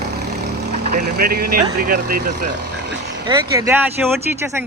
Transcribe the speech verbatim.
Helmet घेऊन entry करता येईल तसं. एक द्या शेवटची इच्छा सांग.